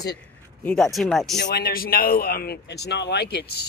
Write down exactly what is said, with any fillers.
It, you got too much. You know, and there's no, um, it's not like it's